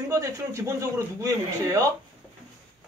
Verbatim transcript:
증거대출은 기본적으로 누구의 몫이에요?